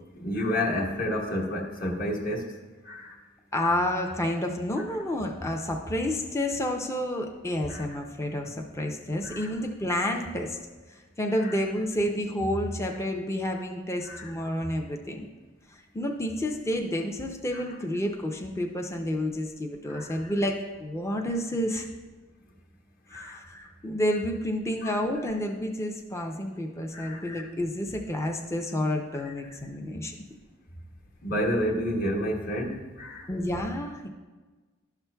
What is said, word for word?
You were afraid of surpri- surprise tests? Uh, kind of. No, no, no. Uh, surprise test also. Yes, I'm afraid of surprise test. Even the planned test. Kind of, they will say the whole chapter will be having test tomorrow and everything. You know, teachers, they themselves, they will create question papers and they will just give it to us. I'll be like, what is this? They'll be printing out and they'll be just passing papers. I'll be like, is this a class test or a term examination? By the way, do you hear my friend? Yeah,